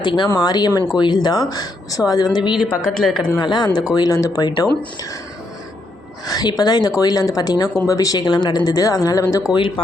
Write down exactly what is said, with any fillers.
பார்த்திங்கன்னா மாரியம்மன் கோயில் தான். ஸோ அது வந்து வீடு பக்கத்தில் இருக்கிறதுனால அந்த கோயில் வந்து போயிட்டோம். இப்போ தான் இந்த கோயில் வந்து பார்த்திங்கன்னா கும்பாபிஷேகம் நடந்தது. அதனால் வந்து கோயில்